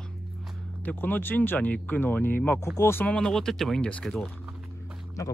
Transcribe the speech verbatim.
でこの神社に行くのに、まあここをそのまま登ってってもいいんですけど、なんか